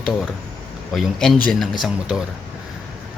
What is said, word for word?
motor o yung engine ng isang motor.